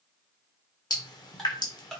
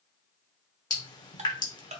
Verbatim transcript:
(no speech)